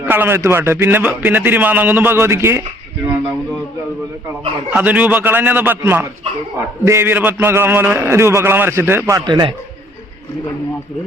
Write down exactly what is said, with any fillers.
കളമെഴുത്തുപാട്ട്. പിന്നെ പിന്നെ തിരുമാന്താംകുന്ന് ഭഗവതിക്ക് അത് രൂപക്കളം തന്നെയാണ്. പത്മ ദേവിയുടെ പത്മക്കളം പോലെ രൂപക്കളം വരച്ചിട്ട് പാട്ട് അല്ലേ?